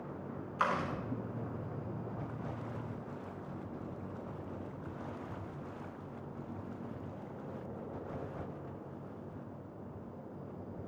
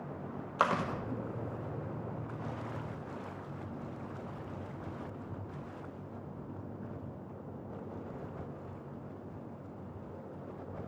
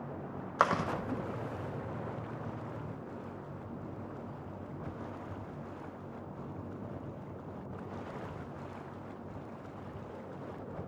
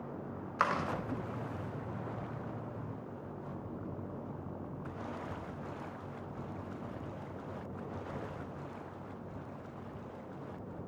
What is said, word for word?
(no speech)